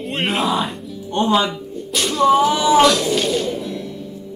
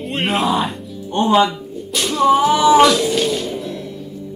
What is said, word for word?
No! Oh my god!